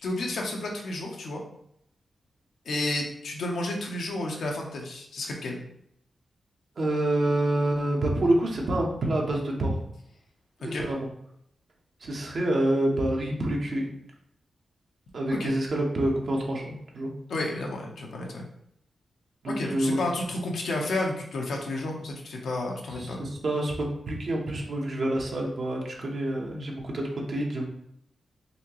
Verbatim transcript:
tu es obligé de faire ce plat tous les jours, tu vois, et tu dois le manger tous les jours jusqu'à la fin de ta vie. Ce serait lequel? Euh, bah pour le coup, c'est pas un plat à base de porc, Ok, différemment. Ce serait euh, bah, riz poulet curry, avec ok. des escalopes euh, coupées en tranches, hein, toujours. Oui, évidemment, ouais, tu vas pas mettre, ouais. Ok, Donc donc euh, c'est pas un truc trop compliqué à faire, tu dois le faire tous les jours, comme ça tu te fais pas, tu t'embêtes pas. c'est pas, c'est pas compliqué, en plus, moi, vu que je vais à la salle, bah, tu connais, euh, j'ai beaucoup de protéines,